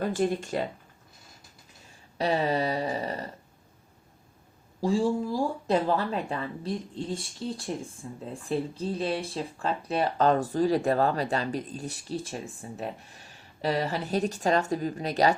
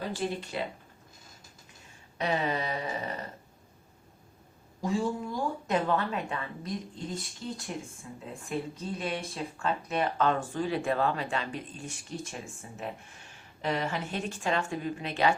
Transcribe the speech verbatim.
öncelikle e, uyumlu devam eden bir ilişki içerisinde, sevgiyle, şefkatle, arzuyla devam eden bir ilişki içerisinde, e, hani her iki taraf da birbirine gerçekten